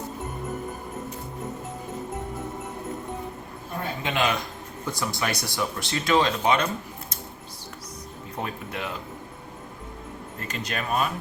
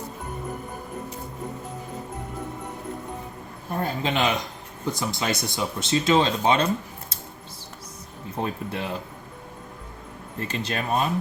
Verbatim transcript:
Alright, I'm gonna put some slices of prosciutto at the bottom before we put the bacon jam on.